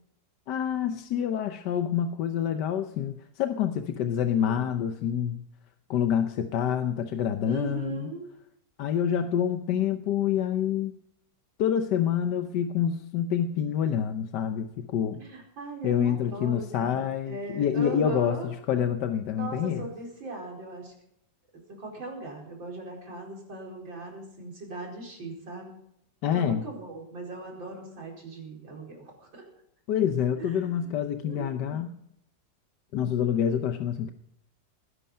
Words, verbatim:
Ah, se eu achar alguma coisa legal, sim. Sabe quando você fica desanimado, assim, com o lugar que você tá, não tá te agradando? Uhum. Aí eu já tô há um tempo e aí toda semana eu fico uns- um tempinho olhando, sabe? Eu fico, Ai, é eu um entro aqui no hobby. site e, É, e, e eu gosto de aham. ficar olhando também, também Nossa, eu tem sou esse. viciada, eu acho que qualquer lugar. Eu gosto de olhar casas para lugar assim, cidade X, sabe? Que eu É, nunca vou, mas eu adoro o site de aluguel. pois é, eu tô vendo umas casas aqui em B H, nossos aluguéis eu tô achando assim,